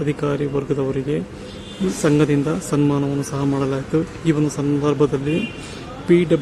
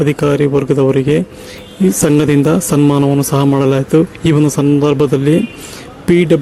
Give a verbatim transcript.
ಅಧಿಕಾರಿ ವರ್ಗದವರಿಗೆ ಈ ಸಂಘದಿಂದ ಸನ್ಮಾನವನ್ನು ಸಹ ಮಾಡಲಾಯಿತು. ಈ ಒಂದು ಸಂದರ್ಭದಲ್ಲಿ ಪಿ